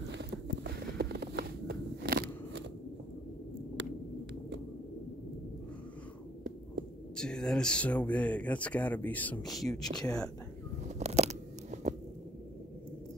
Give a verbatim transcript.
Dude, that is so big. That's got to be some huge cat.